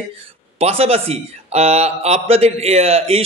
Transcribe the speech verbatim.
পাশাপাশি আপনাদের এই